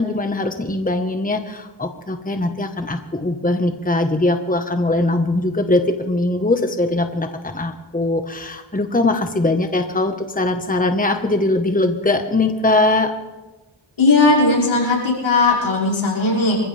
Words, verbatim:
Gimana harus nyeimbanginnya, oke oke nanti akan aku ubah nih Kak, jadi aku akan mulai nabung juga berarti per minggu sesuai dengan pendapatan aku. Aduh Kak, makasih banyak ya Kak untuk saran-sarannya, aku jadi lebih lega nih Kak. Iya, dengan senang hati Kak. Kalau misalnya nih